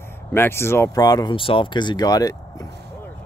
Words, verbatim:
Max is all proud of himself because he got it.